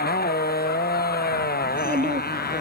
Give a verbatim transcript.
Aduh.